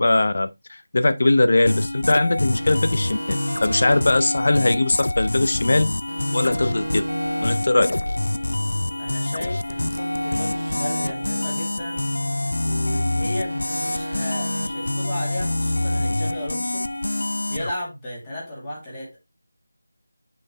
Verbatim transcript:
بقى دافع كبير للريال، بس انت عندك المشكله الباك الشمال، فمش عارف بقى الصح هل هيجيب الصفقه للباك الشمال ولا هتفضل كده؟ ولا انت رايك؟ انا شايف ان صفقه الباك الشمال هي مهمه جدا، وان هي مش ه... مش هيفقدوا عليها، خصوصا ان تشافي الونسو بيلعب تلاتة أربعة تلاتة.